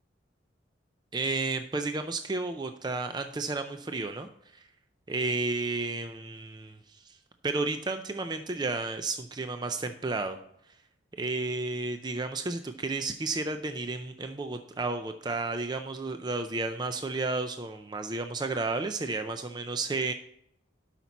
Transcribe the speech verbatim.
Eh, pues digamos que Bogotá antes era muy frío, ¿no? Em, pero ahorita últimamente ya es un clima más templado. Eh, digamos que si tú quieres, quisieras venir en, en Bogotá, a Bogotá, digamos, lo- los días más soleados o más, digamos, agradables, sería más o menos